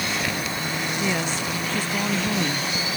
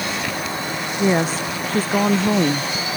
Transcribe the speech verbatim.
Yes, he's gone home.